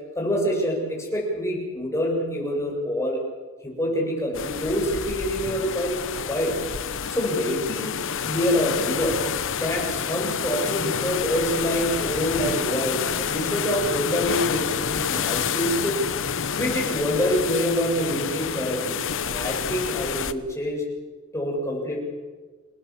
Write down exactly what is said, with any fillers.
conversation, expect we wouldn't even call hypothetical. We don't sitting anywhere by quiet. So maybe we are a river that comes from before us like own and voice. Instead of wondering it, we did wonder wherever we reaching currently. I think I would change tone complete